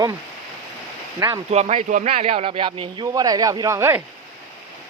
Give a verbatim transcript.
น้ำท่วมให้ท่วมหน้าแล้วระเบียบนี่อยู่ว่าได้แล้วพี่น้องเอ้ย